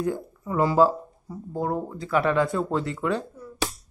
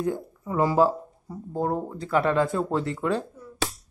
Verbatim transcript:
লম্বা বড় যে কাঁটাটা আছে উপর দিক করে